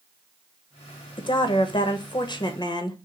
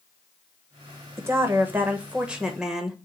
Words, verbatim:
The daughter of that unfortunate man.